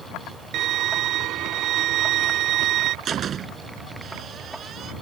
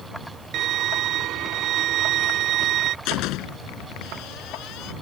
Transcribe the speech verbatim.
(no speech)